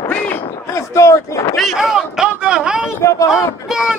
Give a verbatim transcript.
He historically, he out of the house of fun.